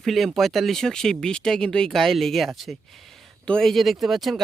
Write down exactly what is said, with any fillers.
Film পঁয়তাল্লিশশো সেই বিষটা কিন্তু এই গায়ে লেগে আছে। তো এই যে দেখতে পাচ্ছেন